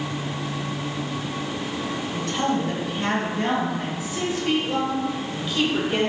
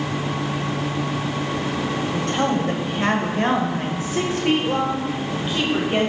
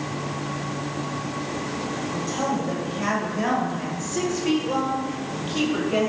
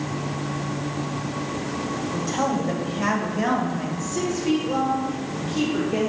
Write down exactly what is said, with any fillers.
They tell me that we have a valentine six feet long. Keep forgetting